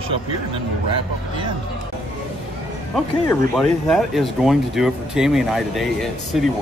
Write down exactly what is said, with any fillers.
Up here and then we'll wrap up at the end. Okay, everybody, that is going to do it for Tammy and I today at City World.